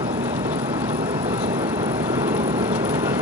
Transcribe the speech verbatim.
(no speech)